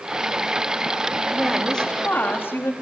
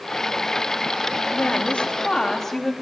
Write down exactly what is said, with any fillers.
Yeah, this class you have